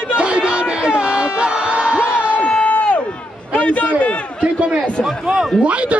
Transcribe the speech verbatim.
É isso aí. Quem começa?